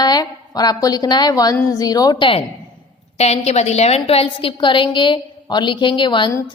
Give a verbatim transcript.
है और आपको लिखना है वन जीरो टेन। टेन के बाद इलेवन ट्वेल्व स्किप करेंगे और लिखेंगे वन